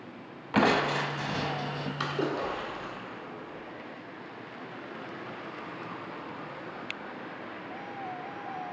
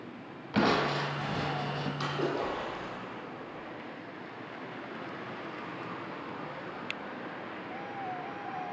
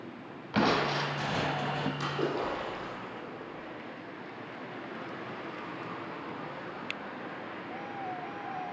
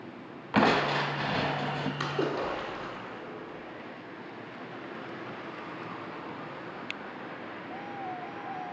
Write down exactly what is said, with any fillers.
(no speech)